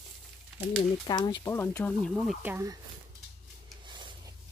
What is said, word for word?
Bây giờ mày càng chỉ bỏ lon tròn nhỉ, mua mày càng